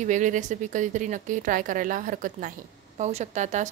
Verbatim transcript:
ही वेगळी रेसिपी कधीतरी नक्की ट्राय करायला हरकत नाही। पाहू शकता आता